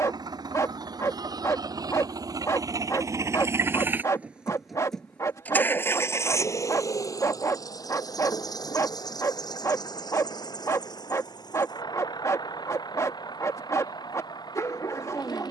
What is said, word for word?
(no speech)